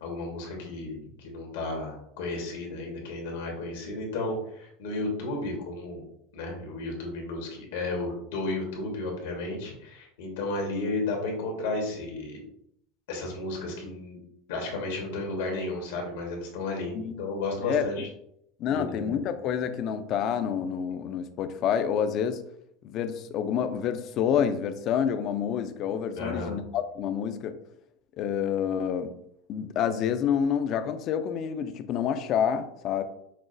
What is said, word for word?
alguma música que que não tá conhecida ainda, que ainda não é conhecida, então, no YouTube, como, né, o YouTube Music é o do YouTube, obviamente, então ali dá pra encontrar esse essas músicas que n praticamente não estão em lugar nenhum, sabe, mas elas estão ali, Sim. então eu gosto É, tem bastante. não, tem muita coisa que não tá no no no Spotify ou às vezes vers alguma versões, versão de alguma música ou versão Aham. original de uma música, hã, às vezes não não já aconteceu comigo de, tipo, não achar, sabe.